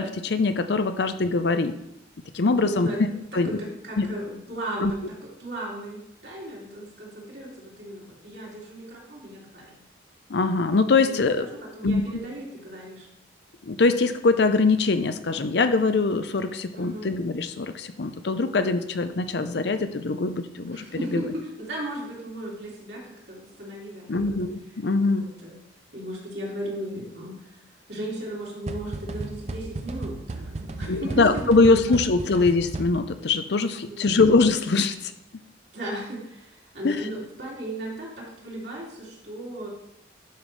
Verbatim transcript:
в течение которого каждый говорит. И таким образом... Такой, как, как плавный, такой плавный таймер, сконцентрироваться вот именно. Вот я держу микрофон, и я говорю. Ага, ну то есть... Я передаю, ты говоришь. То есть есть какое-то ограничение, скажем, я говорю сорок секунд, mm-hmm. ты говоришь сорок секунд, а то вдруг один человек на час зарядит, и другой будет его уже перебивать. Да, может быть, мы для себя как-то установили. И может быть, я говорю, женщина может не может говорить десять минут. Да, кто бы ее слушал целые десять минут, это же тоже тяжело же слушать. Да, в плане иногда так выливается, что